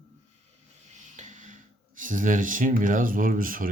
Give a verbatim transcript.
Sizler için biraz zor bir soru.